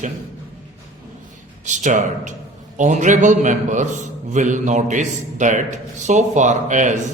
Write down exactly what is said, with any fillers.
Start. Honorable members will notice that so far as